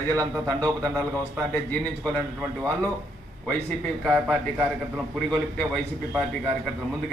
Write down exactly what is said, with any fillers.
ప్రజలంతా తండోపతండాలుగా వస్తా అంటే జీర్ణించుకోలేనటువంటి వాళ్ళు వైసీపీ పార్టీ కార్యకర్తలను పురిగొలిపితే వైసీపీ పార్టీ కార్యకర్తలు ముందుకు